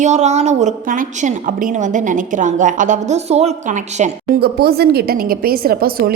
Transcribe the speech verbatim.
பியூரான ஒரு கனெக்ஷன் அப்படின்னு வந்து நினைக்கிறாங்க. அதாவது சோல் கனெக்ஷன். உங்க பர்சன் கிட்ட நீங்க பேசுறப்ப சொல்லி